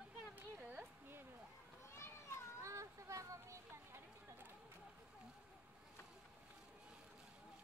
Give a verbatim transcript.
から見える？見えるわ。ああ、そばも見えたね。あれちょっと